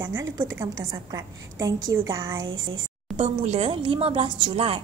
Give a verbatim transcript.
Jangan lupa tekan butang subscribe. Thank you guys. Bermula lima belas Julai.